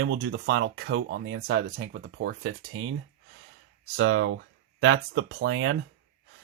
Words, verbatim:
Then we'll do the final coat on the inside of the tank with the P O R fifteen. So that's the plan.